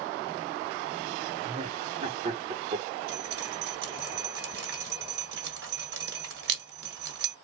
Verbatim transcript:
(no speech)